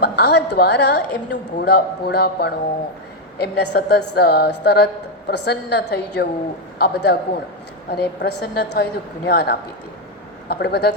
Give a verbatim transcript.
આ દ્વારા એમનું ભોળા ભોળાપણું, એમને સતત તરત પ્રસન્ન થઈ જવું, આ બધા ગુણ, અને પ્રસન્ન થાય તો જ્ઞાન આપી દે. આપણે બધા